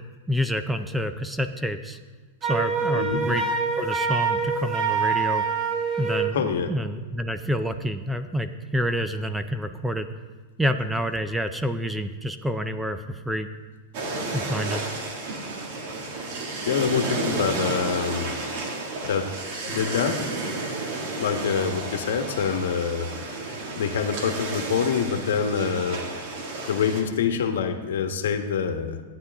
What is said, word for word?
music onto cassette tapes. So I, I would wait for the song to come on the radio, and then oh, yeah. and then I'd feel lucky. I, like, here it is, and then I can record it. Yeah, but nowadays, yeah, it's so easy. Just go anywhere for free and find it. You ever looking about uh, that did that? Like uh, cassettes, and uh, they had the purchase recording, but then uh, the radio station like uh, said the. Uh,